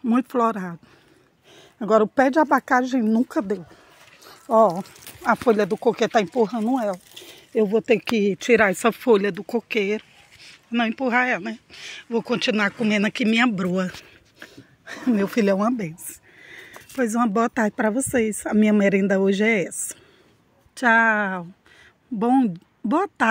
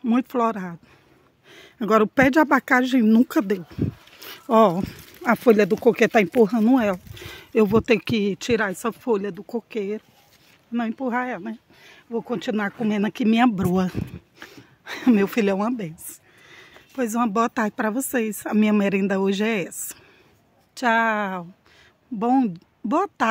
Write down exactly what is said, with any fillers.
muito florado. Agora o pé de abacate nunca deu. Ó, a folha do coqueiro tá empurrando ela. Eu vou ter que tirar essa folha do coqueiro. Não empurrar ela, né? Vou continuar comendo aqui minha broa. Meu filho é uma benção. Pois uma boa tarde para vocês. A minha merenda hoje é essa. Tchau. Bom, boa tarde.